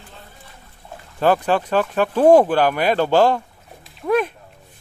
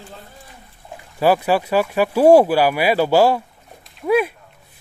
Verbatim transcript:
Sok sok sok sok tuh gurame double. Wih.